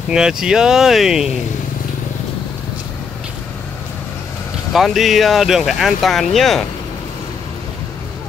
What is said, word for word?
Ngờ chị ơi, con đi đường phải an toàn nhá.